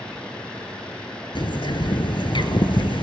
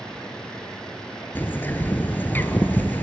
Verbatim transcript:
(no speech)